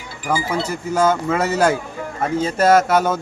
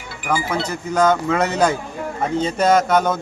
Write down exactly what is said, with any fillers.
ग्रामपंचायतीला मिळालेला आहे आणि येत्या कालावधी